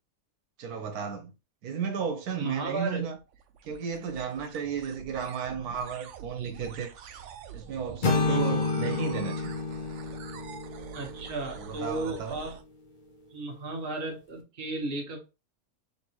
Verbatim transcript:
चलो बता दो, इसमें तो ऑप्शन मैं नहीं दूंगा, महाभारत। क्योंकि ये तो जानना चाहिए, जैसे कि रामायण महाभारत कौन लिखे थे, इसमें ऑप्शन तो नहीं देना चाहिए। अच्छा, तो तो बताओ बताओ। आ, महाभारत के लेखक